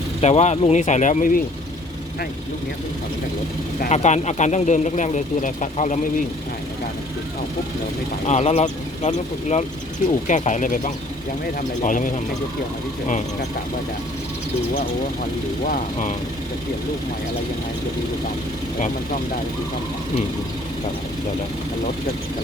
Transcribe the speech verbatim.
แต่ว่าลูกนี้ใส่แล้วไม่วิ่งใช่ลูกนี้เพิ่งขับจากรถอาการอาการตั้งเดิมแรกๆเลยคืออะไรเข้าแล้วไม่วิ่งใช่อาการคือเข้าปุ๊บเราไม่ไปอ่าแล้วแล้วแล้วแล้วที่อู่แก้ไขอะไรไปบ้างยังไม่ทำอะไรเลยยังไม่ทำแค่ยกเกี่ยวมาที่เฉยกะกะว่าจะดูว่าโอเวอร์ฮอลหรือว่าจะเปลี่ยนลูกใหม่อะไรยังไงจะดีหรือเปล่าถ้ามันซ่อมได้ก็คือซ่อมอืมครับเดี๋ยวๆรถจะ